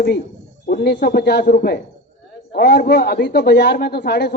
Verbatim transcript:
भी उन्नीस सौ पचास रुपए और वो अभी तो बाजार में तो साढ़े